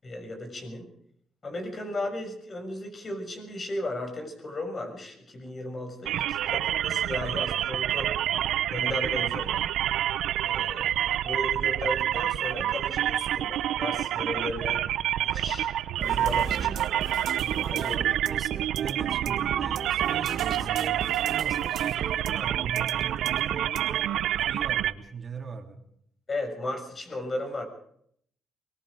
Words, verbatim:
ya da Çin'in. Amerika'nın abi önümüzdeki yıl için bir şey var. Artemis programı varmış. iki bin yirmi altıda İsrail astronotu gönderme üzerine. Bu yeri gönderdikten sonra kalıcı bir su Mars görevlerine geçiş hazırlamak için. Düşünceleri vardı. Evet, Mars için onların var.